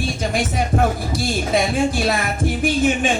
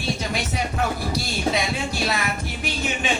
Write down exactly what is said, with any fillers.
ที่จะไม่แซ่บเท่าอีกกี้แต่เรื่องกีฬาทีมที่ยืนหนึ่ง